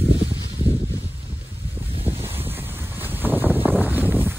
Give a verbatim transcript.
(no speech)